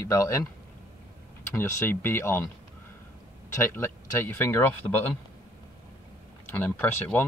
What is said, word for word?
Seatbelt in, and you'll see beat on. Take, take your finger off the button and then press it once.